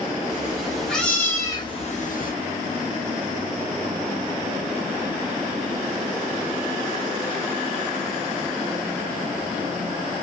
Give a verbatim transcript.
(no speech)